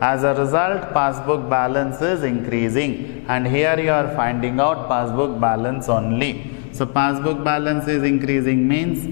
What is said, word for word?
As a result, passbook balance is increasing, and here you are finding out passbook balance only. So passbook balance is increasing means